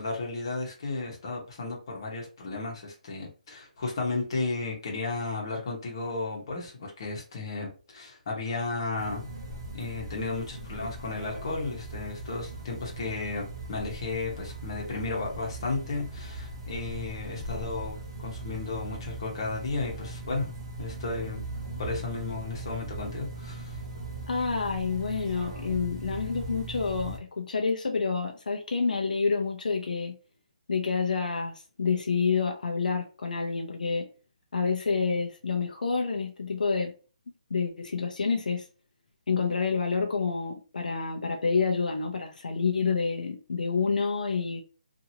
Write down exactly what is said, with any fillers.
La realidad es que he estado pasando por varios problemas, este, justamente quería hablar contigo por eso, porque este, había eh, tenido muchos problemas con el alcohol, este, estos tiempos que me alejé, pues me deprimí ba- bastante, eh, he estado consumiendo mucho alcohol cada día y pues bueno, estoy por eso mismo en este momento contigo. Ay, bueno, em, lamento mucho escuchar eso, pero ¿sabes qué? Me alegro mucho de que, de que hayas decidido hablar con alguien, porque a veces lo mejor en este tipo de, de situaciones es encontrar el valor como para, para pedir ayuda, ¿no? Para salir de, de uno y